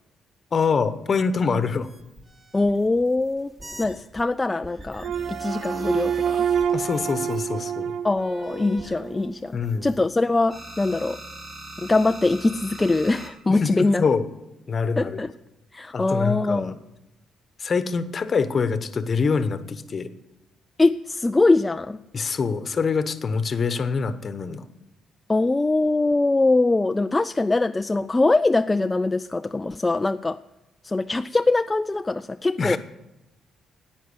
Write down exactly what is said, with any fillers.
ああ、ポイントもあるよ。おー、なんです。貯めたらなんかいちじかん無料とか。あ、そうそうそうそうそう。ああ、いいじゃん、いいじゃん。ちょっうん。とそれは、なんだろう。頑張って生き続けるモチベになる。そう、なるなる。あとなんああ。か、最近高い声がちょっと出るようになってきて、え、すごいじゃん。そう、それがちょっとモチベーションになってんねんな。おー、でも確かにね、だってその可愛いだけじゃダメですかとかもさ、なんか、そのキャピキャピな感じだからさ、結構